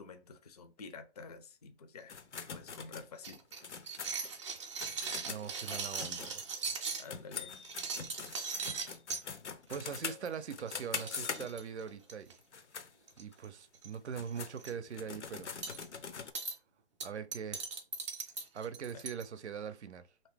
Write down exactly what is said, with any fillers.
instrumentos que son piratas y pues ya lo puedes comprar fácil. No, qué mala onda. Ándale. Pues así está la situación, así está la vida ahorita y, y pues no tenemos mucho que decir ahí, pero a ver qué, a ver qué decide la sociedad al final.